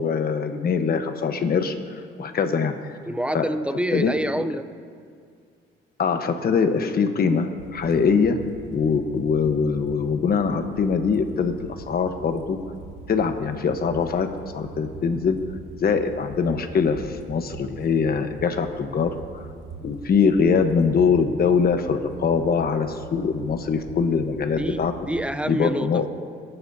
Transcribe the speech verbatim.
جنيه ل خمسة وعشرين قرش وهكذا يعني. المعدل ف... الطبيعي لاي عمله. اه فابتدى يبقى في قيمه حقيقيه وبناء على القيمه دي ابتدت الاسعار برضو تلعب، يعني في اسعار رفعت، اسعار ابتدت تنزل. زائد عندنا مشكله في مصر اللي هي جشع التجار، وفي غياب من دور الدوله في الرقابه على السوق المصري في كل المجالات بتاعته. دي اهم نقطه.